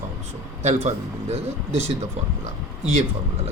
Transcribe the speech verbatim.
Also, L five will be the, this is the formula, E A formula.